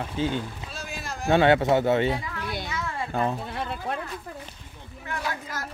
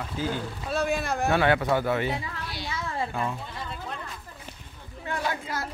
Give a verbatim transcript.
Sí. No lo viene a ver. No, no había pasado todavía. No.